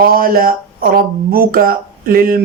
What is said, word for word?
قال ربك للملائكة